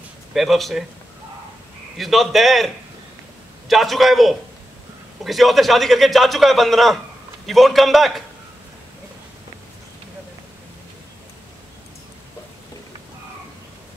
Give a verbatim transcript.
वैभव से, he's not there, जा चुका है वो, वो किसी और से शादी करके जा चुका है वंदना, he won't come back.